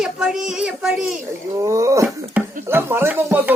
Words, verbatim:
எப்படி எப்படி ஐயோ மறைமுகமா